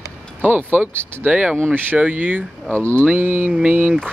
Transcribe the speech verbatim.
Hello folks, today I want to show you a lean, mean